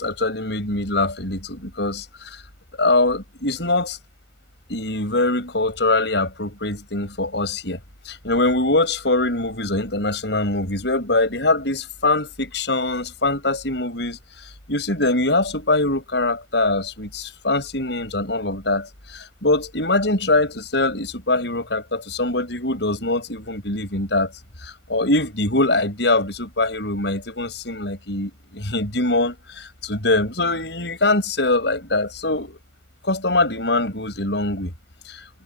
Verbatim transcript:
actually made me laugh a little because uh, it's not a very culturally appropriate thing for us here. You know, when we watch foreign movies or international movies, whereby they have these fan fictions, fantasy movies, you see them, you have superhero characters with fancy names and all of that. But imagine trying to sell a superhero character to somebody who does not even believe in that, or if the whole idea of the superhero might even seem like a, a demon to them. So you can't sell like that. So customer demand goes a long way.